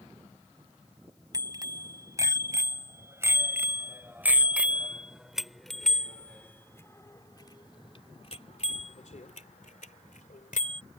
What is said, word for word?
(no speech)